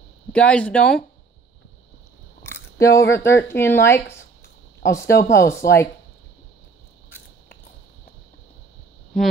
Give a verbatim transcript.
guys don't get over thirteen likes, I'll still post, like,